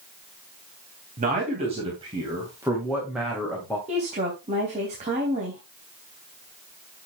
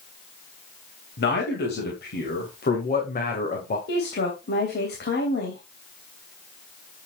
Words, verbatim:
Neither does it appear from what matter about... He stroked my face kindly.